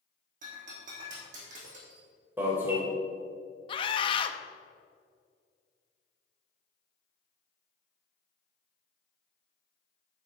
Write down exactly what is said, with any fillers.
Uh, so